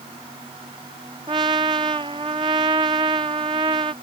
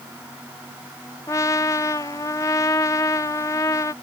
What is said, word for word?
(no speech)